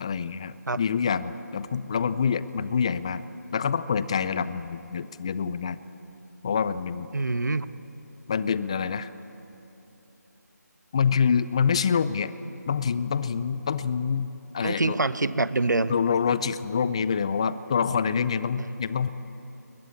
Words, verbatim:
อะไรอย่างเงี้ยครับครับดีทุกอย่างแล้วพูแล้วมันผู้ใหญ่มันผู้ใหญ่มากแล้วก็ต้องเปิดใจระดับหนึ่งถึงถึงจะดูมันได้เพราะว่ามันเป็นอืมมันเป็นอะไรนะมันคือมันไม่ใช่โลกเนี้ยต้องทิ้งต้องทิ้งต้องทิ้งอะไรต้องทิ้งความคิดแบบเดิมโลโลโลจิกของโลกนี้ไปเลยเพราะว่าตัวละครในเรื่องยังต้องยังต้อง